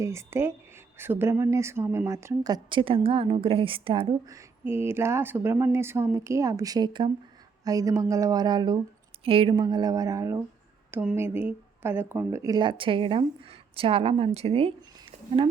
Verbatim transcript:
చేస్తే సుబ్రహ్మణ్య స్వామి మాత్రం ఖచ్చితంగా అనుగ్రహిస్తాడు. ఇలా సుబ్రహ్మణ్య స్వామికి అభిషేకం ఐదు మంగళవారాలు, ఏడు మంగళవారాలు, తొమ్మిది, పదకొండు ఇలా చేయడం చాలా మంచిది. మనం